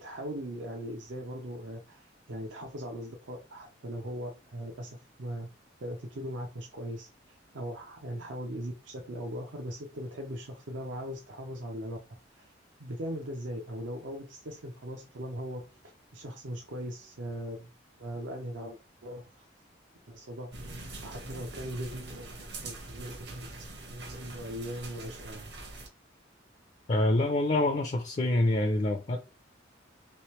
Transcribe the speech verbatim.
تحاول يعني إزاي برضه آآ يعني تحافظ على الأصدقاء حتى لو هو آآ للأسف ما attitude معاك مش كويس، أو ح يعني حاول يأذيك بشكل أو بآخر، بس أنت بتحب الشخص ده وعاوز تحافظ على العلاقة، بتعمل ده إزاي؟ أو لو أو بتستسلم خلاص طالما هو الشخص مش كويس آآ فبأنهي العلاقة الصداقة حتى لو كان أيام وعِشرة. آآ لأ والله هو أنا شخصيًا يعني لو حد